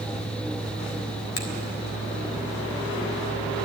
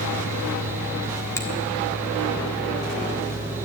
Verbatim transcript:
(no speech)